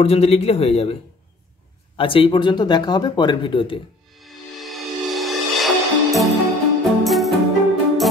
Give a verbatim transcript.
পর্যন্ত লিখলে হয়ে যাবে। আচ্ছা, এই পর্যন্ত, দেখা হবে পরের ভিডিওতে।